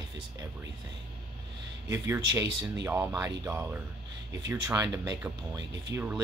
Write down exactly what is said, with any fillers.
life is everything. If you're chasing the almighty dollar, if you're trying to make a point, if you're